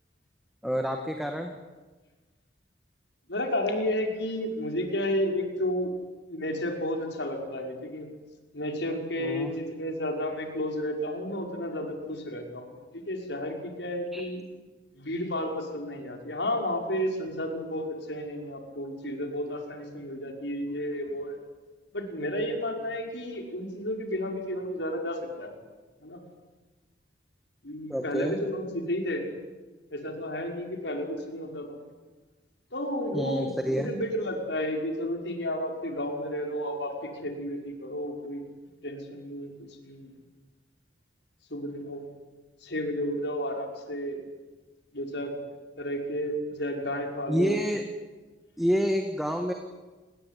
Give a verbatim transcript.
और आपके कारण? मेरा कारण ये है कि मुझे क्या है, एक तो नेचर बहुत अच्छा लगता है, ठीक है। नेचर के हम्म। जितने ज्यादा मैं क्लोज रहता हूँ, मैं उतना ज्यादा खुश रहता हूँ, ठीक है। शहर की क्या है कि भीड़ भाड़ पसंद नहीं आती। हाँ, वहाँ पे संसाधन बहुत अच्छे हैं, आपको चीजें बहुत आसानी से मिल जाती है, ये है वो है। बट मेरा ये मानना है कि उन चीजों के बिना भी जीवन गुजारा जा सकता है है ना। हम्म, ओके। पहले भी तो लोग जीते ही थे, ऐसा तो है नहीं कि पहले कुछ नहीं होता था। तो वो हम्म, सही है। मुझे बेटर लगता है कि चलो ठीक है, आप आपके गांव में रह रहे हो, आप आपकी खेती वेती करो, कोई टेंशन नहीं है, कुछ नहीं है। सुबह को छह बजे उठ जाओ आराम से, दो चार तरह के, चाहे गाय पालो। ये ये एक गांव में